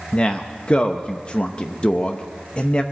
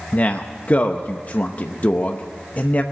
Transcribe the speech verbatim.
Now, go, you drunken dog, and never